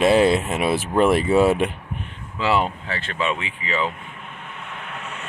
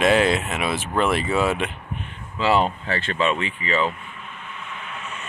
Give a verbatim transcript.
day, and it was really good. Well, actually about a week ago.